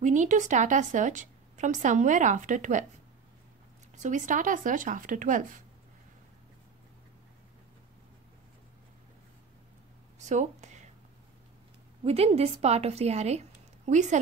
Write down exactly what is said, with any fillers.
we need to start our search from somewhere after twelve. So we start our search after twelve. So within this part of the array, we select